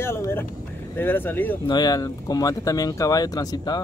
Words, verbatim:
Ya lo hubiera, le hubiera salido. No, ya, como antes también caballo transitaba.